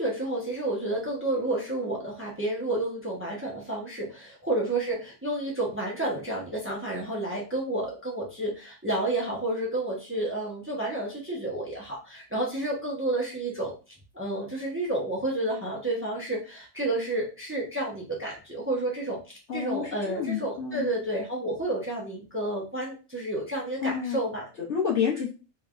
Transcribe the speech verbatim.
去了之后，其实我觉得更多如果是我的话，别人如果用一种婉转的方式，或者说是用一种婉转的这样的一个想法，然后来跟我跟我去聊也好，或者是跟我去嗯，就婉转的去拒绝我也好，然后其实更多的是一种，嗯，就是那种我会觉得好像对方是这个是是这样的一个感觉，或者说这种这哦，种是这样的，呃这种对哦。对对，然后我会有这样的一个观，就是有这样的一个感受哦，吧，就如果别人只